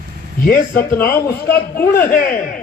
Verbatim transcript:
ये सतनाम उसका गुण है।